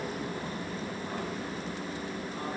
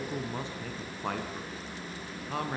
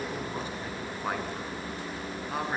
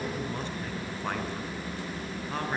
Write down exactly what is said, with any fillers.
five.